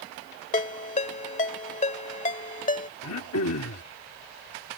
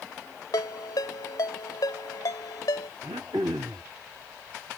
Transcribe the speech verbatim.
(no speech)